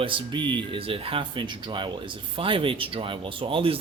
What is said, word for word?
U S B? Is it half inch drywall? Is it five H drywall? So all these